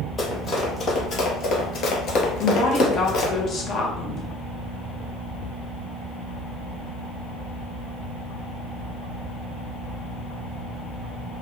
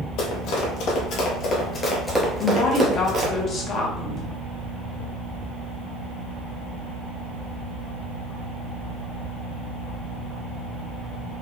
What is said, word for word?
Your body's got to go to stop.